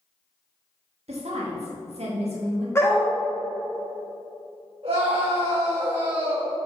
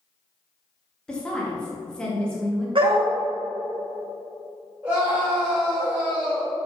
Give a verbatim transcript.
Besides, said Miss Winwood,